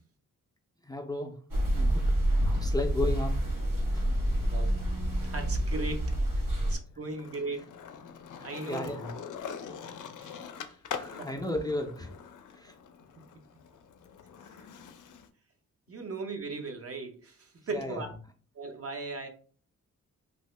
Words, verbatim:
Yeah, bro. It's like going on. Wow, that's great. It's going great. I Yeah, know. yeah. I know the river. You know me very well, right? That Yeah, why, yeah. well, why I